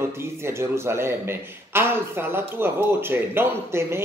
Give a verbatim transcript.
Notizie a Gerusalemme, alza la tua voce, non temere.